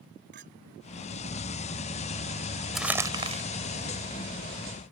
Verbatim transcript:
(no speech)